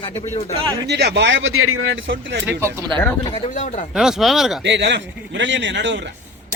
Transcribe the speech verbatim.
பாயபத்தி அடிக்கிறேன் சொட்டு